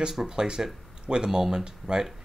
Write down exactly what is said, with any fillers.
just replace it with a moment, right?